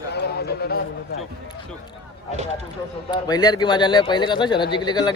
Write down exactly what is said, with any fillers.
पहिली की माझ्या पहिले कसा शरद जिंकली का